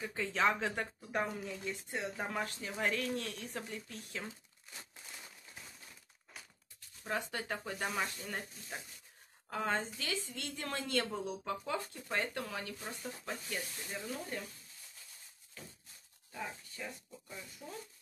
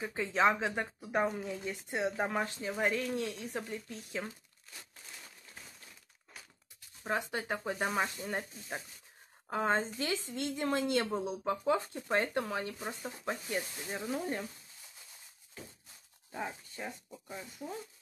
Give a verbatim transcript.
несколько ягодок. Туда у меня есть домашнее варенье из облепихи. Простой такой домашний напиток. А здесь, видимо, не было упаковки, поэтому они просто в пакет завернули. Так, сейчас покажу.